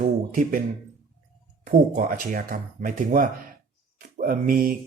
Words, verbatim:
ผู้ที่เป็นผู้ก่ออาชญากรรมหมายถึงว่ามี